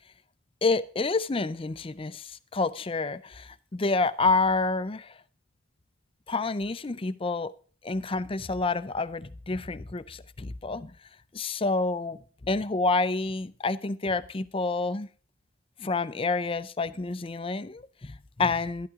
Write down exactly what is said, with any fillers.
It, it is an indigenous culture. There are Polynesian people encompass a lot of other different groups of people. So in Hawaii, I think there are people from areas like New Zealand and